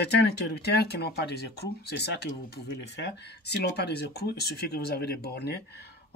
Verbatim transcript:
C'est un interrupteur qui n'a pas des écrous, c'est ça que vous pouvez le faire. Sinon pas des écrous, il suffit que vous avez des bornets.